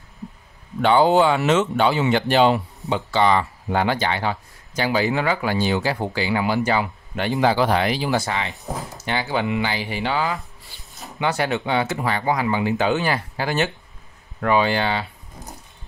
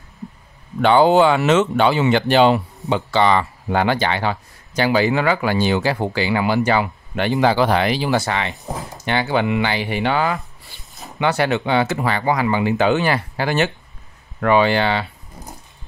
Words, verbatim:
đổ nước, đổ dung dịch vô, bật cò là nó chạy thôi. Trang bị nó rất là nhiều cái phụ kiện nằm bên trong để chúng ta có thể chúng ta xài nha. Cái bình này thì nó nó sẽ được uh, kích hoạt bảo hành bằng điện tử nha, cái thứ nhất. Rồi uh,